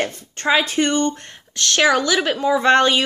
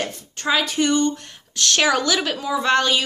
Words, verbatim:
try to share a little bit more value